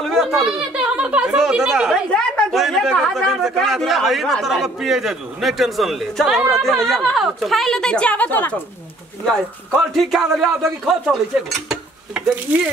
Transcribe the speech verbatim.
हमर पास भाई न तरह पिए जाजू नहीं टेंशन ले चल हमरा दे भैया खाइ ले दे जाव तोरा कल ठीक का गलिया देखि खो चलै छै देख ई